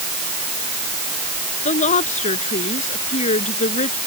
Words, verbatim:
The lobster trees appeared the rich